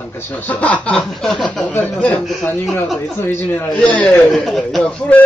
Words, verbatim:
参加しましょう。わかりません。さんにんぐらいだといつもいじめられる。いやいやいやいや、いや、風呂